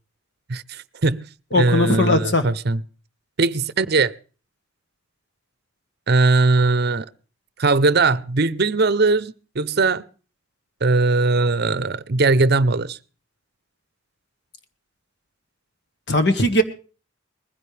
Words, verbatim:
Okunu Ee, fırlatsa. Tavşan. Peki sence ee, kavgada bülbül mü alır yoksa ee, gergedan mı alır? Tabii ki ge-